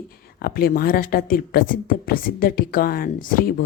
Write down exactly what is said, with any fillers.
आपले महाराष्ट्रातील प्रसिद्ध प्रसिद्ध ठिकाण श्री